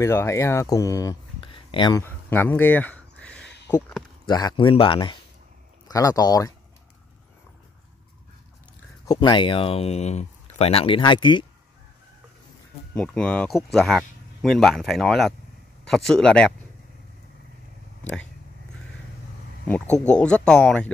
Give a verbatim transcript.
Bây giờ hãy cùng em ngắm cái cúc giả hạc nguyên bản này, khá là to đấy. Khúc này phải nặng đến hai ki lô gam. Một khúc giả hạc nguyên bản phải nói là thật sự là đẹp. Đây. Một khúc gỗ rất to này.